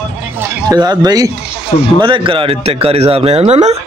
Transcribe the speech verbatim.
सिद्धार्थ भाई मदद करा दी कारी साहब ने है ना ना